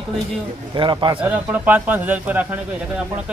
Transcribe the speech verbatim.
era પાંચ હજાર આપણે પાંચ પાંચ હજાર રૂપિયા રાખવાને કહી આપણે